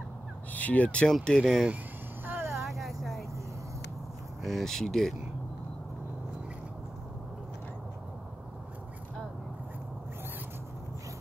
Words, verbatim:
She attempted and oh, no, I gotta try again. And she didn't.